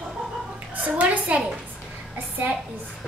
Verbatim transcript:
So what a set is? A set is